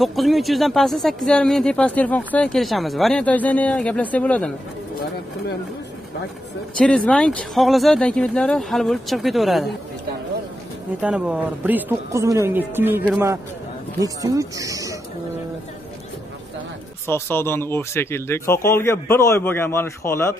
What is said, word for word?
to'qqiz ming uch yuz dan pasti sakkiz yarim ming tepasi telefon qilsa kelishamiz. Variant ajani gaplashsa bo'ladimi? Variant qilamiz. Через bank xohlasa dokumentlari hal bo'lib chiqib ketaveradi. Metani bor. bir yuz to'qqiz millionga ikki ming yigirma Nexus uch Sof savdoni ofisiga keldik. Soqolga bir oy bo'lgan mana shu holat.